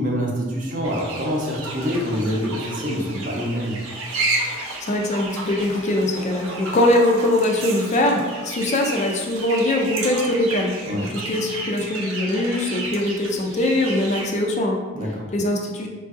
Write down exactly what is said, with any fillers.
Même l'institution, alors comment s'y retrouver quand les avis officiels ne sont pas les mêmes? C'est vrai que c'est un petit peu compliqué dans ces cas-là. Donc, quand les recommandations du faire, tout ça, ça va être souvent lié au contexte local. Ouais. Tout ce qui est circulation du virus, priorité de santé, ou même accès aux soins. Les instituts